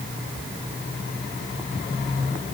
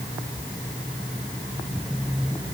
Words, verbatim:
(no speech)